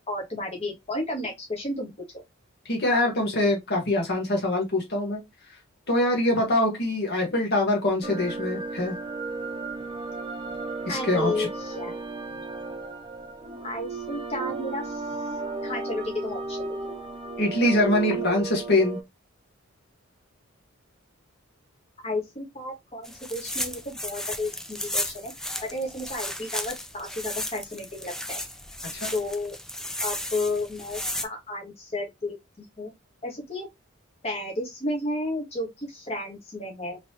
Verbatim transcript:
और तुम्हारे भी एक पॉइंट। अब नेक्स्ट क्वेश्चन तुम पूछो। ठीक है यार, तुमसे काफी आसान सा सवाल पूछता हूँ मैं। तो यार ये बताओ कि आईफिल टावर कौन से देश में है? इसके ऑप्शन। आईफिल टावर, हाँ चलो ठीक है, तुम ऑप्शन दो। Italy, Germany, France, Spain. Eiffel tower कौन से देश में? ये तो बहुत बड़ा इजी क्वेश्चन है। पता है, इसमें आईफिल टावर काफी ज्यादा फैसिनेटिंग लगता है। अच्छा। तो अब मैं इसका आंसर देखती हूँ। वैसे तो ये पेरिस में है, जो कि फ्रांस में है,